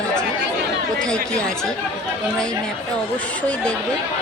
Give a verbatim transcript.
কোথায় কি আছে তোমরা এই ম্যাপটা অবশ্যই দেখবে।